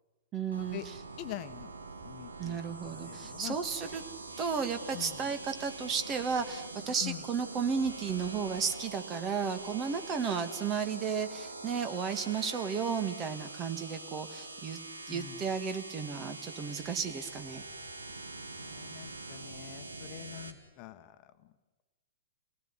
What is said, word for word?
うそれーん。以外のになるほど。使われるのはそうすると、やっぱりはい。伝え方としては、私うん。このコミュニティの方が好きだから、この中の集まりでね、お会いしましょうよみたいな感じでこう、ゆ言っうん。てあげるっていうのはちょっと難しいですかね？ね、なんかね、それなんか